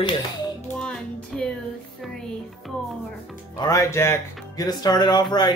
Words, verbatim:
Here. One, two, three, four. All right, Jack. Get us started off right.